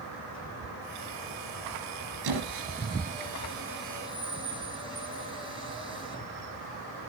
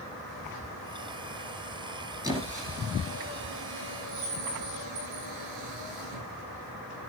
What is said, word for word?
(no speech)